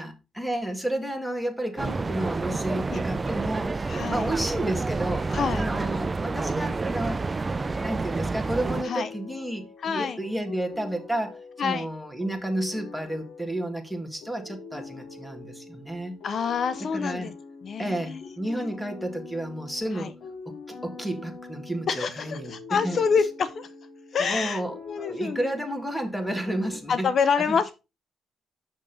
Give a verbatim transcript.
あ、ええ、それであの、やっぱり韓国のお店行って買っても、ま、美味しいんですけど、あはい。の、私があの、何て言うんですか、子供のはい。時に、いはい。家で食べた、そはい。の、田舎のスーパーで売ってるようなキムチとはちょっと味が違うんですよね。ああ、そうだから、えなんですね。え、日本に帰った時はもうすはい。ぐおっきおっきいパックのキムチを買いに行っあ、そうて、ですか。もう、いそうですよね。くらでもご飯食べられますあ、食ね。べらはい。れます